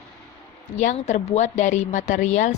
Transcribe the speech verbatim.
yang terbuat dari material